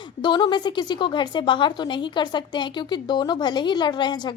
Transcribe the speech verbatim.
दोनों में से किसी को घर से बाहर तो नहीं कर सकते हैं, क्योंकि दोनों भले ही लड़ रहे हैं झगड़ा